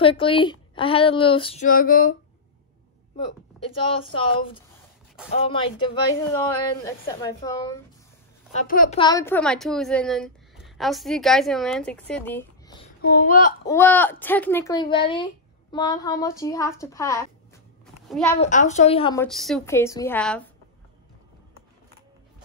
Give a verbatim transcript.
quickly. I had a little struggle, but it's all solved. All my devices are in except my phone. I'll put, probably put my tools in, and I'll see you guys in Atlantic City. Well, well, well technically ready. Mom, how much do you have to pack? We have. I'll show you how much suitcase we have.